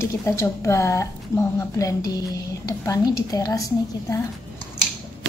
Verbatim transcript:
Jadi kita coba mau ngeblend di depan nih, di teras nih kita.